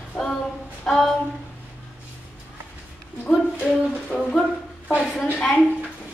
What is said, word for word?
uh, a good uh, good person and